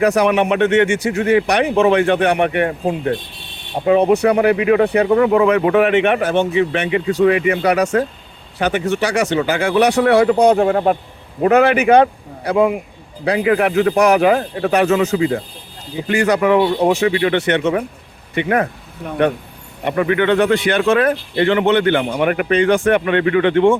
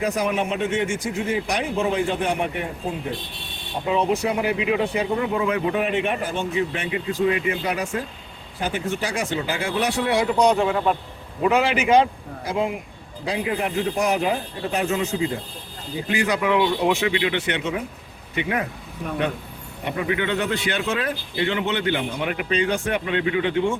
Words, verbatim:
ঠিক আছে, আমার নাম্বারটা দিয়ে দিচ্ছি, যদি পাই বড় ভাই যাতে আমাকে ফোন দেয়। আপনারা অবশ্যই আমার এই ভিডিওটা শেয়ার করবেন। বড় ভাই ভোটার আইডি কার্ড এবং কি ব্যাংকের কিছু এটিএম কার্ড আছে, সাথে কিছু টাকা ছিল, টাকাগুলো আসলে হয়তো পাওয়া যাবে না, বাট ভোটার আইডি কার্ড এবং ব্যাংকের কার্ড যদি পাওয়া যায় এটা তার জন্য সুবিধা। প্লিজ আপনারা অবশ্যই ভিডিওটা শেয়ার করবেন, ঠিক না? আপনার ভিডিওটা যাতে শেয়ার করে এই জন্য বলে দিলাম। আমার একটা পেজ আছে, আপনার এই ভিডিওটা দিব,